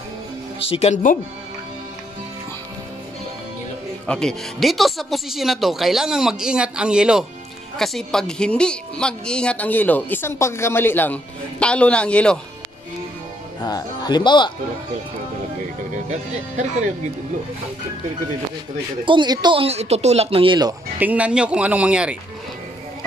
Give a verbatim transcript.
Second move. Okay. Dito sa posisyon na to, kailangan mag-ingat ang yellow. Kasi pag hindi mag-ingat ang yellow, isang pagkakamali lang, talo na ang yellow. Ah, halimbawa, kung ito ang itutulak ng yellow, tingnan nyo kung anong mangyari.